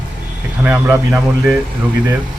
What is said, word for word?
এখানে আমরা বিনামূল্যে রোগীদের